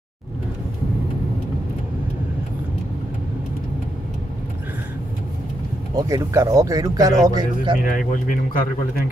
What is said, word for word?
Ok, Lucano, ok, Lucano, ok, Lucano. Mira, ahí viene un carro, igual le tienen